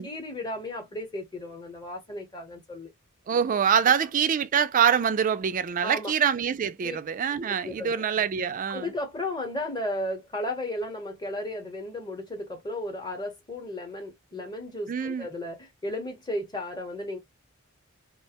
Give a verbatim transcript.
கீறி விடாமயே அப்படியே சேர்த்திருவாங்க. அந்த வாசனைக்காகன்னு சொல்லி. ஓஹோ! அதாவது கீறி விட்டா காரம் வந்துரும் அப்படிங்கிறதுனால, ஆமா. கீறாமயே சேர்த்திறது. ஆஹ. இது ஒரு நல்ல ஐடியா. ஆ. அதுக்கப்புறம் வந்து அந்த கலவையெல்லாம் நம்ம கிளறி அது வெந்து முடிச்சதுக்கப்புறம் ஒரு அரை ஸ்பூன் லெமன் லெமன் ஜூஸ் வந்து ம். அதுல எலுமிச்சை சாற வந்து நீங்க